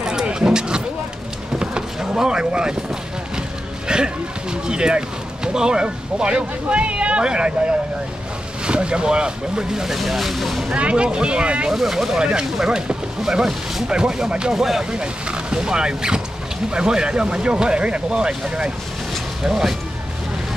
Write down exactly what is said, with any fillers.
五百嚟，五百嚟，黐地嚟，五百好嚟，五百了，五百一嚟，嚟嚟嚟嚟，有錢冇啦，兩杯先有嚟嘅，五杯我度嚟，我杯我度嚟啫，五百塊，五百塊，五百塊，要買幾多塊嚟？佢嚟，五百嚟，五百塊嚟，要買幾多塊嚟？佢嚟五百嚟，有嘅係，有嘅係。